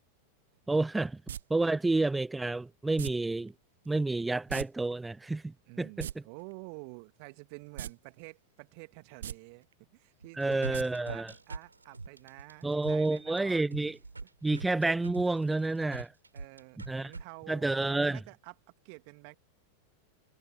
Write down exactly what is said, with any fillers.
เพราะว่าเพราะว่าที่อเมริกาไม่มีไม่มียัดใต้โต๊ะนะ อืมโอ้ไทยจะเป็นเหมือนประเทศประเทศแถวๆนี้ที่เอทุกคนแบบว่าออ่ะอับไปนะโอ้อย่าได้เลยนะยมีมีแค่แบงค์ม่วงเท่านั้นน่ะเออนะแบงค์เทาก็เดินแบงค์เทาน่าจะอัพอัปเกรดเป็นแบงค์